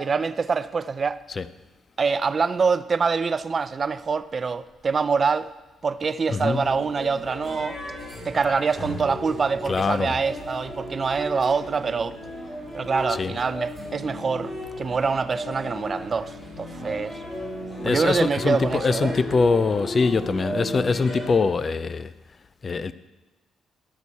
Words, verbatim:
Y realmente esta respuesta sería, sí. eh, hablando del tema de vidas humanas es la mejor, pero tema moral, ¿por qué decides salvar uh-huh. a una y a otra no? Te cargarías con toda la culpa de por qué claro. salve a esta y por qué no a él o a otra, pero, pero claro, sí. al final me, es mejor que muera una persona que no mueran dos. Entonces, es, es, un, es, un, tipo, eso, es ¿eh? un tipo, sí, yo también, es, es un tipo... Eh, eh,